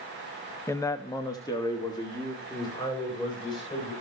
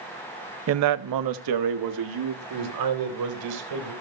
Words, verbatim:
In that monastery was a youth whose eyelid was disfigured.